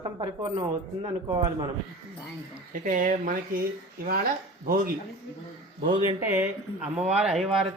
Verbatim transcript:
మొత్తం పరిపూర్ణం అవుతుంది అనుకోవాలి మనం. అయితే మనకి ఇవాళ భోగి. భోగి అంటే అమ్మవారి అయ్యవారి